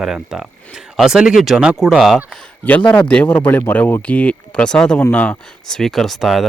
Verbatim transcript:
ಮಾಡ್ತಾರೆ ಅಂತ. ಅಸಲಿಗೆ ಜನ ಕೂಡ ಎಲ್ಲರ ದೇವರ ಬಳಿ ಮೊರೆ ಹೋಗಿ ಪ್ರಸಾದವನ್ನು ಸ್ವೀಕರಿಸ್ತಾ ಇದ್ದಾರೆ.